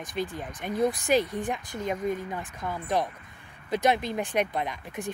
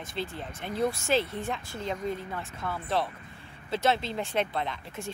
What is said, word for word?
videos, and you'll see he's actually a really nice calm dog, but don't be misled by that, because if